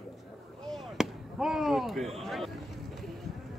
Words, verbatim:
Good bit.